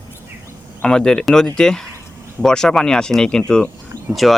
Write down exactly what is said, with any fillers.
আমাদের নদীতে বর্ষা পানি আসেনি, কিন্তু জল